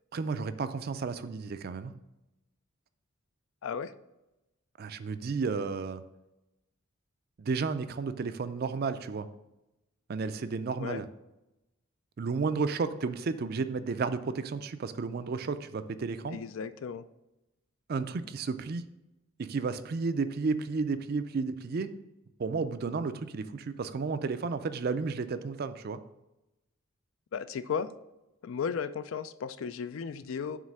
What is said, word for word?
Après moi, j'aurais pas confiance à la solidité quand même, hein. Ah ouais? Ah, je me dis, heu, déjà un écran de téléphone normal, tu vois? Un L C D Ouais. normal, le moindre choc, tu es obligé tu es obligé de mettre des verres de protection dessus parce que le moindre choc, tu vas péter l'écran. Exactement. Un truc qui se plie et qui va se plier, déplier, plier, déplier, plier, déplier. Pour moi, au bout d'un an, le truc, il est foutu. Parce que moi, mon téléphone, en fait, je l'allume, je l'éteins tout le temps, tu vois? Bah, tu sais quoi? Moi, j'aurais confiance parce que j'ai vu une vidéo